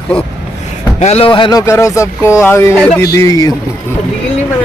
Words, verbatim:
Hello hello करो सबको। आ गई मेरी दीदी।